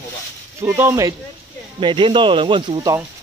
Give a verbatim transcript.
竹东每每天都有人问竹东，